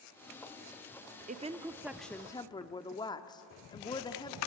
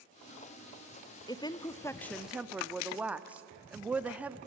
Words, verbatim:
If imperfection tempered were the wax, and were the heavy